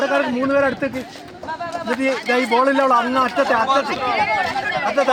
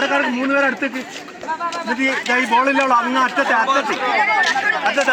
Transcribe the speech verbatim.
മൂന്ന് പേരെ അടുത്തേക്ക് എന്നിട്ട് ഈ ബോളിലുള്ള അങ്ങ് അറ്റത്തെ അറ്റത്ത്